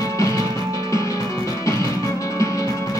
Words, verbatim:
(no speech)